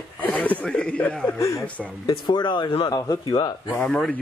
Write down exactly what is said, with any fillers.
Honestly, yeah, I would love some. It's four dollars a month. I'll hook you up. Well, I'm already